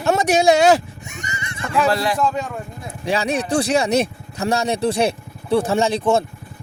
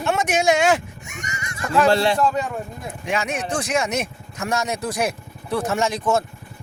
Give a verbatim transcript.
한마디 해래. 잠깐 싸움이 하러 왔는데. 야, 니 뚜시야, 니 담나네 뚜세, 뚜 담라리콘.